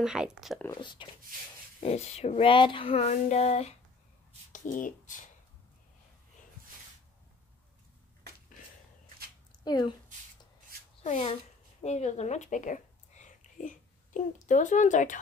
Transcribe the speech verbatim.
heights almost. This red Honda, cute. Ew. So yeah, these ones are much bigger. I think those ones are